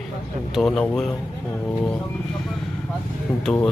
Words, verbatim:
दो नव्वे दो